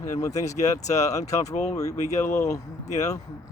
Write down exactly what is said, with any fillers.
And when things get uh, uncomfortable, we, we get a little, you know,